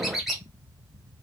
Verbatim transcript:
(no speech)